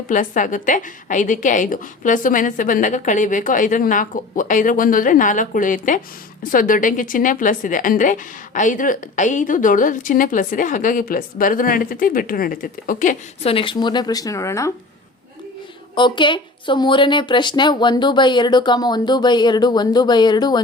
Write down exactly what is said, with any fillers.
Plus ಆಗುತ್ತೆ, ಐದಕ್ಕೆ ಐದು ಪ್ಲಸ್ ಮೈನಸ್ ಬಂದಾಗ ಕಳಿಬೇಕು. ಐದ್ರಾಗ ನಾಲ್ಕು ಐದ್ರಾಗ ಒಂದು ಹೋದರೆ ನಾಲ್ಕು ಉಳಿಯುತ್ತೆ. ಸೊ ದೊಡ್ಡ ಅಂಕಿ ಚಿಹ್ನೆ ಪ್ಲಸ್ ಇದೆ, ಅಂದರೆ ಐದು ಐದು ದೊಡ್ಡದು ಚಿಹ್ನೆ ಪ್ಲಸ್ ಇದೆ, ಹಾಗಾಗಿ ಪ್ಲಸ್. ಬರೆದ್ರು ನಡೀತೈತಿ, ಬಿಟ್ಟರು ನಡೀತೈತಿ. ಓಕೆ, ಸೊ ನೆಕ್ಸ್ಟ್ ಮೂರನೇ ಪ್ರಶ್ನೆ ನೋಡೋಣ. ಓಕೆ, ಸೊ ಮೂರನೇ ಪ್ರಶ್ನೆ, ಒಂದು ಬೈ ಎರಡು ಕಾಮ ಒಂದು ಬೈ ಎರಡು ಒಂದು ಬೈ ಎರಡು